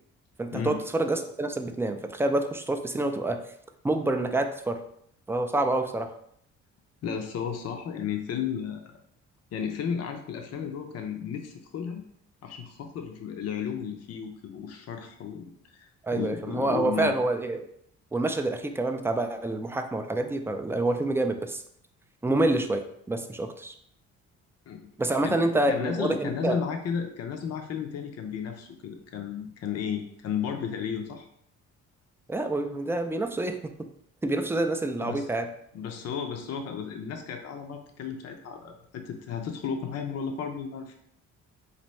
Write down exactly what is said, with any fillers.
فانت هتقعد امم تتفرج اصلا تلاقي نفسك بتنام. فتخيل بقى تخش تقعد في السينما وتبقى مجبر انك قاعد تتفرج. فهو صعب قوي بصراحه. لا بس هو الصراحة يعني فيلم، يعني فيلم عارف من الأفلام اللي هو كان نفسي أدخلها عشان خاطر العلوم اللي فيه وك- والشرح وال... ايوه ايوه فاهم. وال... هو هو فعلا وال... هو إيه، والمشهد الاخير كمان بتاع بقى المحاكمه والحاجات دي. هو الفيلم جامد بس ممل شويه بس مش اكتر. بس عامه كان انت كان يعني واضح نازل ان كان نازل انت. معاه كده، كان نازل معاه فيلم تاني كان بينافسه كده، كان كان إيه، كان باربي تقريبا صح؟ لا هو ده بينافسوا ايه؟ بينافسوا زي الناس العبيطه بس يعني. بس هو بس هو الناس كانت قاعدة بقى بتتكلم ساعتها على حتة هتدخل اوبنهايمر ولا باربي، ما عارف.